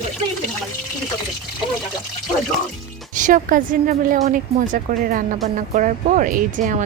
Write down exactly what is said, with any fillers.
সব কাজিনরা মিলে অনেক মজা করে রান্না বান্না করার পর এই যে